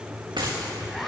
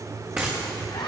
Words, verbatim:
(no speech)